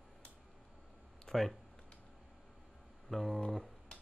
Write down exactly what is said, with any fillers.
Fine. Now